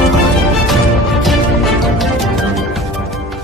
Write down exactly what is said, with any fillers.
(no speech)